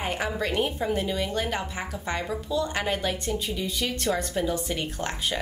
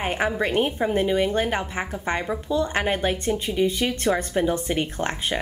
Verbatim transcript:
Hi, I'm Brittany from the New England Alpaca Fiber Pool, and I'd like to introduce you to our Spindle City collection.